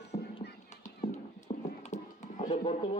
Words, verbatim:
আচ্ছা, বর্তমান